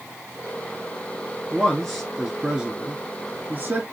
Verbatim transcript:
Once, as president, he set